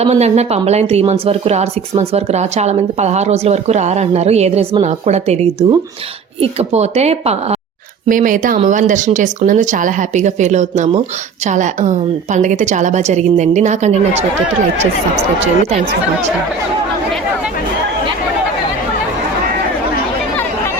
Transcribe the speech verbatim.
చాలామంది అంటున్నారు పంపలైన three months వరకు రారు, సిక్స్ మంత్స్ వరకు రారు, చాలామంది పదహారు రోజుల వరకు రారు అంటున్నారు. ఏది నిజమో నాకు కూడా తెలీదు. ఇకపోతే మేమైతే అమ్మవారిని దర్శనం చేసుకున్నందుకు చాలా హ్యాపీగా ఫీల్ అవుతున్నాము. చాలా పండుగ అయితే చాలా బాగా జరిగిందండి. నాకంటే నచ్చినట్లయితే లైక్ చేసి సబ్స్క్రైబ్ చేయండి. Thanks for watching.